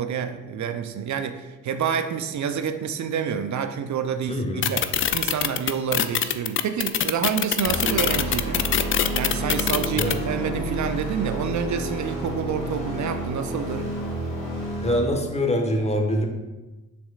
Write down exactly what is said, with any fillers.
oraya vermişsin. Yani heba etmişsin, yazık etmişsin demiyorum. Daha çünkü orada değilsin. İnsanlar yolları değiştiriyor. Peki daha öncesinde nasıl öğrenciydin? Yani sayısalcıyı sevmedim filan dedin de onun öncesinde ilkokul, ortaokul ne yaptın? Nasıldı? Ya nasıl bir öğrenciyim abi benim?